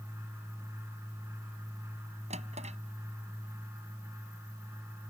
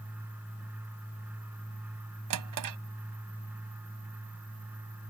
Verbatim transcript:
(no speech)